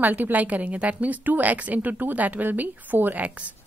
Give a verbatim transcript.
Multiply करेंगे, that means to x into two that will be four x.